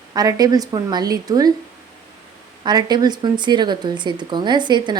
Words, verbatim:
அரை table spoon மல்லித்தூள், அரை டேபிள் ஸ்பூன் சீரகத்தூள் சேர்த்துக்கோங்க. சேர்த்து